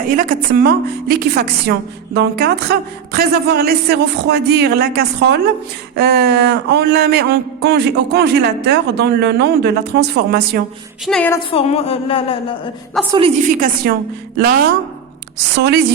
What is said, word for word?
إلا كتسمى liquéfaction. Donc quatre, après avoir laissé refroidir la casserole, euh, on la met en congé au congélateur dans le nom de la transformation. شنو هي la, la, la, la solidification? La solidification.